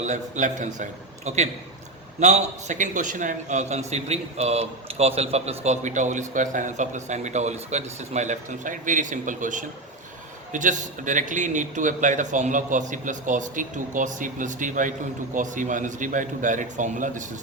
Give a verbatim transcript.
left left hand side. Okay. Now second question I am uh, considering uh, cos alpha plus cos beta whole square sin alpha plus sin beta whole square. This is my left hand side. Very simple question. You just directly need to apply the formula cos c plus cos t, two cos c plus d by two into cos c minus d by two, direct formula. This is